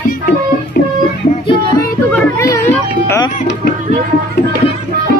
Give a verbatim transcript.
Hah?